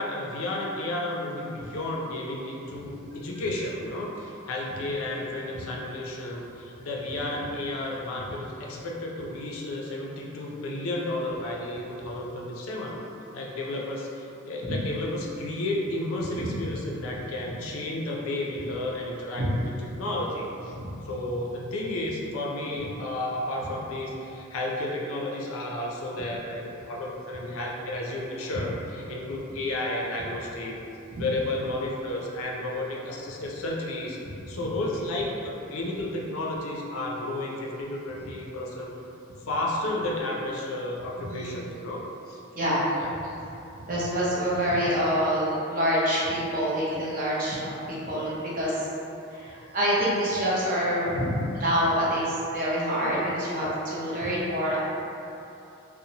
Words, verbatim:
they are they are moving beyond gaming into education, you know, healthcare and training simulation. The V R and A R market is expected to reach uh, seventy-two billion dollar by the two thousand twenty-seven. Like developers, uh, like developers create immersive experiences that can change the way we learn and interact with technology. So the thing is, for me, uh, apart from these, healthcare technologies are also there, like automation in healthcare, as you mentioned, include A I diagnostic, wearable monitors, and robotic assisted surgeries. So roles like uh, clinical technologies are growing fifty to twenty percent faster than average uh, occupations. You know. Yeah, this was a very uh large people lately, large uh, people, because I think these jobs are nowadays very hard because you have to learn more